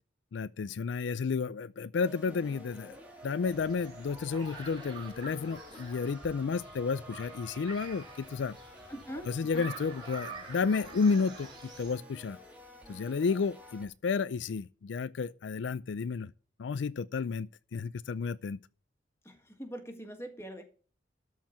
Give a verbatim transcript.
La atención a ella, sí le digo: "E e espérate, espérate, mijita, o sea, dame dame dos, tres segundos, quito el tel el teléfono y ahorita nomás te voy a escuchar", y sí lo hago, quito, o sea, a Ujú. veces llegan y estoy ocupada, dame un minuto y te voy a escuchar. Entonces, ya le digo y me espera y sí, ya que adelante, dímelo. No, sí, totalmente, tienes que estar muy atento. Porque si no se pierde.